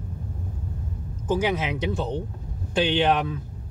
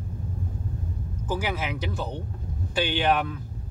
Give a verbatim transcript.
của ngân hàng chính phủ thì um,